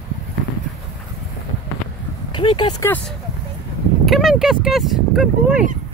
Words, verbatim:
Come on, Gus Gus. Come on, Gus Gus. Good boy.